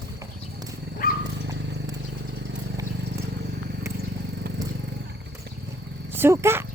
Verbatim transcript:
Suka.